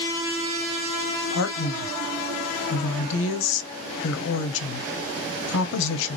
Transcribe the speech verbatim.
Part one of Ideas, Their Origin. Composition